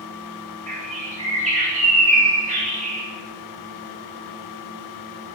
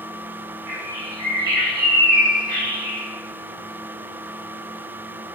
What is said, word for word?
(no speech)